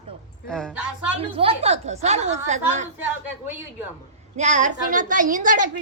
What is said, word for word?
સારું સારું વરસાદ ને આ હરસિંહ હતા ઈંદડે